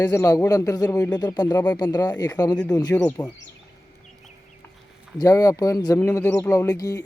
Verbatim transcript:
त्याचं लागवड अंतर जर बघितलं तर पंधरा बाय पंधरा एकरामध्ये दोनशे रोपं. ज्यावेळी आपण जमिनीमध्ये रोप लावले की